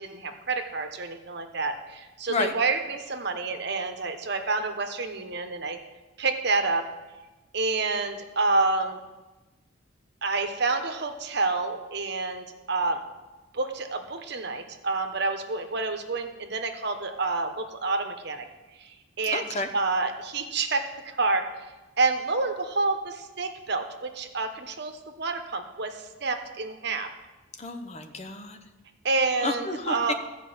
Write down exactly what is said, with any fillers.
didn't have credit cards or anything like that. So right. they wired me some money, and, and I, so I found a Western Union, and I picked that up, and um, I found a hotel and uh, booked a booked a night. Um, but I was going, what I was going, and then I called the uh, local auto mechanic, and okay. uh, he checked the car, and lo and behold, the snake belt, which uh, controls the water pump, was snapped in half. Oh my God! And. um,